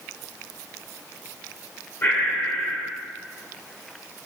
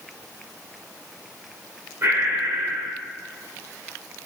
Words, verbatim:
(no speech)